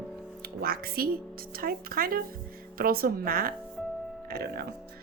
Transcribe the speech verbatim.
waxy type, kind of, but also matte. I don't know.